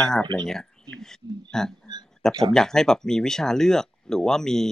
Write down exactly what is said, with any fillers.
ภาพอะไรเงี้ยฮะแต่ผมอยากให้แบบมีวิชาเลือกหรือว่ามี